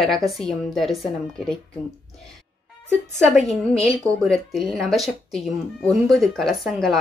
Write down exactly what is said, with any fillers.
ரகசியம் தரிசனம் கிடைக்கும். சிற்சபையின் மேல் கோபுரத்தில் நவசக்தியும் ஒன்பது கலசங்களால்